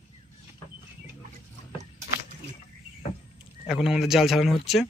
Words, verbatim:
এখন আমাদের জাল ছাড়ানো হচ্ছে।